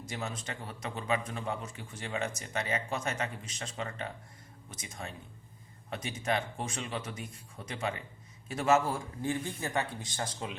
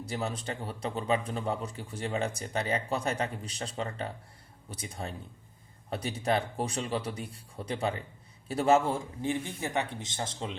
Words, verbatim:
যে মানুষটাকে হত্যা করবার জন্য বাবরকে খুঁজে বেড়াচ্ছে তার এক কথায় তাকে বিশ্বাস করাটা উচিত হয়নি। হয়তো এটি তার কৌশলগত দিক হতে পারে, কিন্তু বাবর নির্বিঘ্নে তাকে বিশ্বাস করলেন।